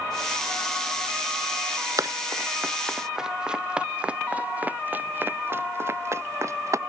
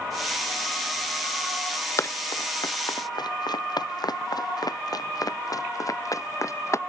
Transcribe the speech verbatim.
(no speech)